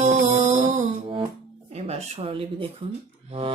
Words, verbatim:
এবার স্বরলিপি দেখুন।